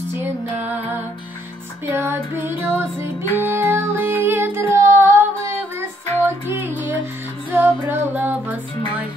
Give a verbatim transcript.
стена. Спят березы белые, травы высокие, забрала вас мать.